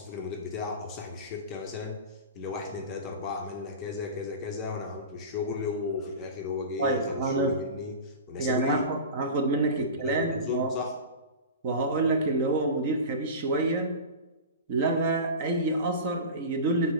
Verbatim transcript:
فاكر المدير بتاعه او صاحب الشركه مثلا، اللي هو واحد اتنين تلاته اربعه عملنا كذا كذا كذا وانا عملت الشغل، وفي الاخر هو جه طيب خد الشغل انا مني يعني ونسبني. هاخد هاخد منك ده يبقى الكلام ظلم، و- صح؟ وهقول لك اللي هو مدير خبيث شويه، لغى اي اثر يدل